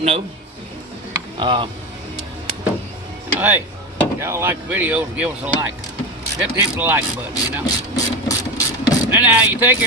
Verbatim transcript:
No. Uh, hey, y'all like the videos, give us a like. Hit, hit the like button, you know. Anyhow, you take it.